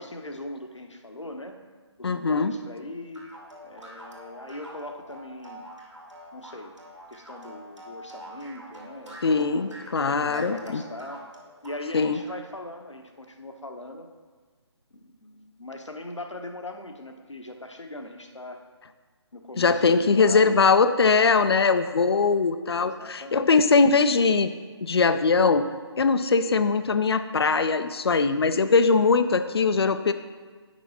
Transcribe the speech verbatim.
assim, o resumo do que a gente falou, né? Os uhum. para ir. É, aí eu coloco também, não sei, questão do, do orçamento, né? Sim, claro. E aí Sim. a gente vai falando, a gente continua falando, mas também não dá para demorar muito, né? Porque já está chegando, a gente está no começo. Já tem que reservar hotel, né? O voo e tal. Eu pensei, em vez de, de avião, eu não sei se é muito a minha praia isso aí, mas eu vejo muito aqui os europeus